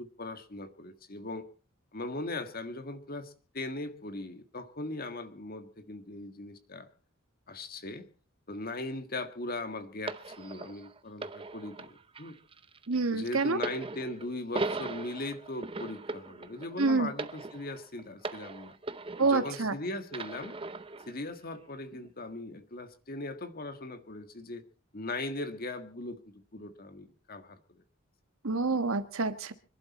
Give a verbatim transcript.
পড়াশোনা করেছি এবং আমার মনে আছে আমি যখন ক্লাস দশ এ পড়ি তখনই আমার মধ্যে কিন্তু এই জিনিসটা আসছে। তো নয় টা পুরা আমার গ্যাপ ছিল। আমি পড়ালেখা করি নাই। হুম? হুম, যেহেতু কেন? নয় দশ দুই বছর মিলেই তো পরীক্ষা হবে। ওই যে বললাম হুম। আগে তো সিরিয়াস ছিলা ছিলাম না। ও যখন আচ্ছা। সিরিয়াস হইলাম, সিরিয়াস হওয়ার পরে কিন্তু আমি আ ক্লাস দশ এ এত পড়াশোনা করেছি যে নয় এর গ্যাপ গুলো কিন্তু পুরোটা আমি কাভার করে ফেলছি। ও আচ্ছা, আচ্ছা।